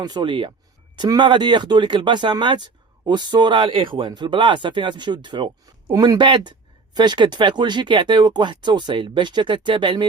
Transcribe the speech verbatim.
القنصليه. تما غادي ياخذوا لك البصمات والصوره الاخوان في البلاصه فين غتمشيو تدفعوا، ومن بعد فاش كتدفع كلشي كيعطيوك واحد التوصيل باش حتى كتابع الملف